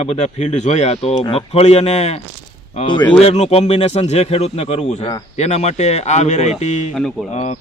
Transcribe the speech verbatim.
બધા ફિલ્ડ જોયા તો મગફળી અને તુવેરનું કોમ્બિનેશન જે ખેડૂતને કરવું છે તેના માટે આ વેરાયટી અનુકૂળ